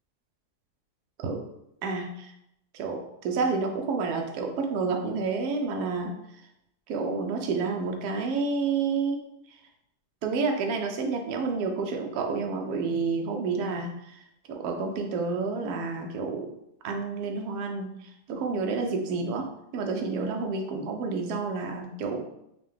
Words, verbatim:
Ừ, à, kiểu, thực ra thì nó cũng không phải là, kiểu, bất ngờ gặp như thế, mà là, kiểu, nó chỉ là một cái tớ nghĩ là cái này nó sẽ nhạt nhẽo hơn nhiều câu chuyện của cậu, nhưng mà bởi vì hôm ấy là, kiểu, ở công ty tớ là, kiểu, ăn liên hoan, tớ không nhớ đấy là dịp gì nữa, nhưng mà tớ chỉ nhớ là hôm ấy cũng có một lý do là, kiểu